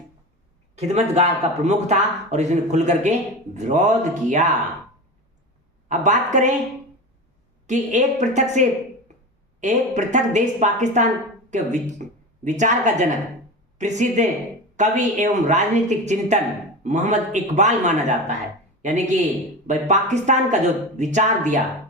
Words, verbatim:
खिदमतगार का प्रमुख था और इसने खुल करके विरोध किया। अब बात करें कि एक पृथक से एक पृथक देश पाकिस्तान के विचार का जनक प्रसिद्ध कवि एवं राजनीतिक चिंतन मोहम्मद इकबाल माना जाता है। यानी कि भाई पाकिस्तान का जो विचार दिया